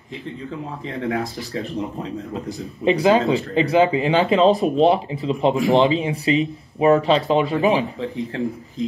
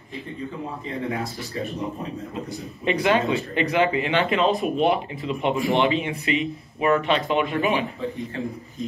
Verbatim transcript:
He can, you can walk in and ask to schedule an appointment with his with Exactly, his exactly. And I can also walk into the public lobby and see where our tax dollars are but going. He, but he can... He